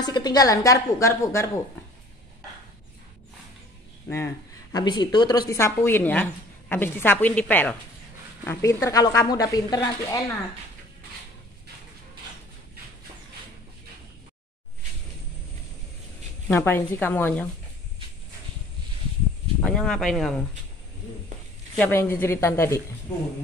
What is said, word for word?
masih ketinggalan, garpu, garpu, garpu. Nah, habis itu terus disapuin ya. Habis disapuin dipel. Nah, pinter kalau kamu udah pinter nanti enak. Ngapain sih kamu, Onyong? Onyong ngapain kamu? Siapa yang jejeritan tadi?